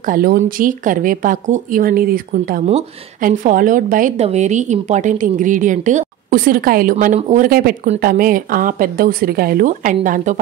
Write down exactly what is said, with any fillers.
కలోంజీ, కరివేపాకు ఇవన్నీ తీసుకుంటాము. And followed by the very important ingredient ఉసిరికాయలు. మనం ఊరగాయ పెట్టుకుంటామే ఆ పెద్ద ఉసిరికాయలు. అండ్ దాంతో